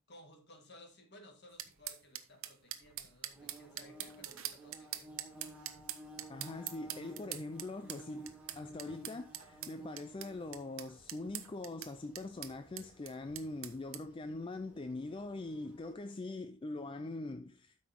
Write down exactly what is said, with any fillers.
Con, con solo, bueno, solo Sikoa que lo está protegiendo, ¿no? ¿Quién sabe qué, pero lo está protegiendo? Ajá, sí, él por ejemplo, pues sí, hasta ahorita me parece de los únicos así personajes que han, yo creo que han mantenido y creo que sí lo han